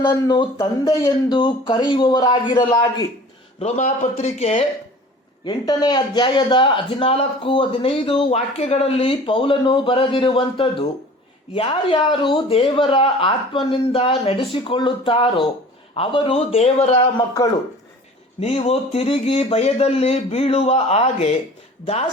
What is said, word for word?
ನನ್ನನ್ನು ತಂದೆ ಎಂದು ಕರೆಯುವವರಾಗಿರಲಾಗಿ. ರೋಮಾಪತ್ರಿಕೆ ಎಂಟನೇ ಅಧ್ಯಾಯದ ಹದಿನಾಲ್ಕು ಹದಿನೈದು ವಾಕ್ಯಗಳಲ್ಲಿ ಪೌಲನು ಬರೆದಿರುವಂಥದ್ದು, ಯಾರ್ಯಾರು ದೇವರ ಆತ್ಮನಿಂದ ನಡೆಸಿಕೊಳ್ಳುತ್ತಾರೋ ಅವರು ದೇವರ ಮಕ್ಕಳು. ನೀವು ತಿರುಗಿ ಭಯದಲ್ಲಿ ಬೀಳುವ ಹಾಗೆ ದಾಸ